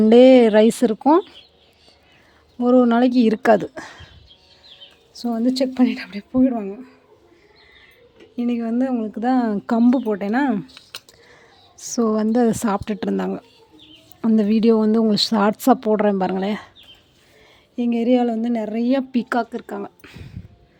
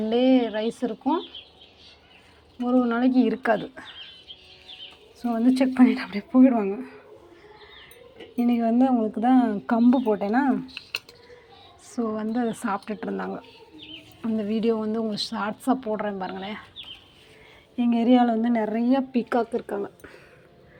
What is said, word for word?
Day rice இருக்கும், ஒரு ஒரு நாளைக்கு இருக்காது. ஸோ வந்து செக் பண்ணிவிட்டு அப்படியே போயிடுவாங்க. இன்றைக்கி வந்து அவங்களுக்கு தான் கம்பு போட்டேன்னா, ஸோ வந்து அதை சாப்பிட்டுட்டு இருந்தாங்க. அந்த வீடியோ வந்து உங்களுக்கு ஷார்ட்ஸாக போடுறேன் பாருங்களேன். எங்கள் ஏரியாவில் வந்து நிறையா பீகாக் இருக்காங்க.